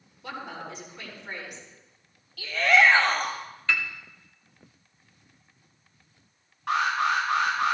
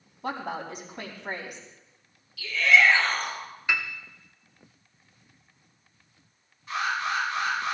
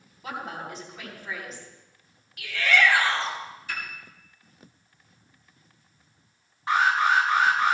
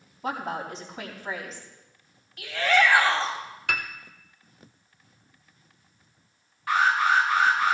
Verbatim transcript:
Walkabout is a quaint phrase. Yeah!